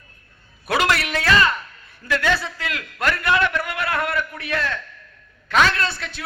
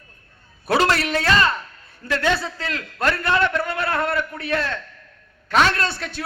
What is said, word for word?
கொடுமை இல்லையா? இந்த தேசத்தில் வருங்கால பிரதமராக வரக்கூடிய காங்கிரஸ் கட்சி